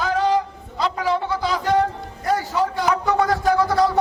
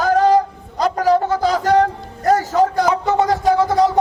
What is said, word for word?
আপনারা অবগত আছেন এই সরকার আত্মপ্রদেশটা গতকাল